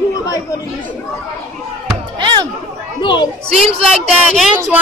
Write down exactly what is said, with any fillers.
Damn. No. Seems like that Antoine